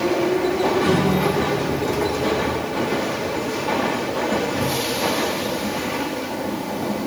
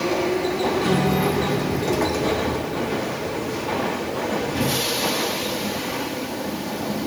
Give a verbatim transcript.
(no speech)